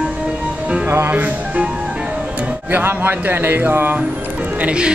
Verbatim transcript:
Ähm, wir haben heute eine, äh, eine